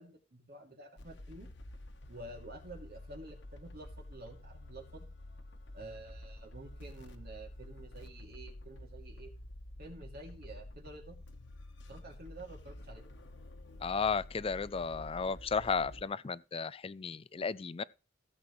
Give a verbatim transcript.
بتوع بتاعت احمد حلمي و- واغلب الافلام اللي كتبها بلال فضل، لو انت عارف بلال فضل. آه ممكن آه فيلم زي ايه فيلم زي ايه فيلم زي آه، كده رضا. اتفرجت على الفيلم ده ولا ما اتفرجتش عليه؟ اه كده رضا. هو بصراحة افلام احمد حلمي القديمة